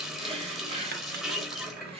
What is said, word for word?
(no speech)